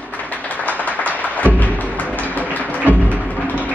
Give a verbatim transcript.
(no speech)